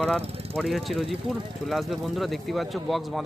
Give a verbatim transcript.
করার পরেই হচ্ছে রোজিপুর চলে আসবে বন্ধুরা। দেখতে পাচ্ছ বক্স